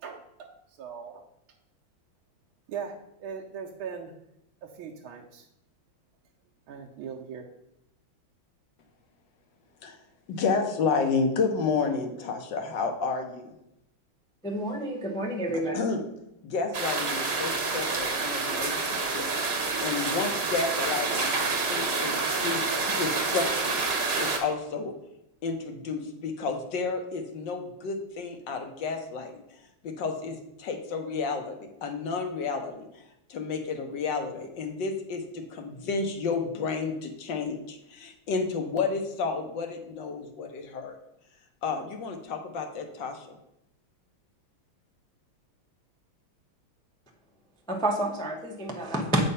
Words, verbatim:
So, yeah, it, there's been a few times. I yield here. Gaslighting. Good morning, Tasha. How are you? Good morning. Good morning, everybody. Gaslighting is so special. And once gaslighting is also introduced, because there is no good thing out of gaslighting, because it takes a reality, a non-reality, to make it a reality. And this is to convince your brain to change into what it saw, what it knows, what it heard. Uh, you want to talk about that, Tasha? Apostle, I'm sorry. Please give me that.